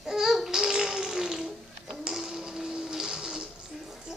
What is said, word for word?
(no speech)